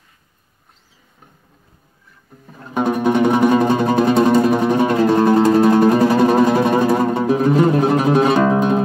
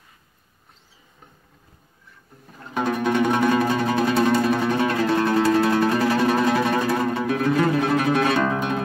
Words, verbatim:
(no speech)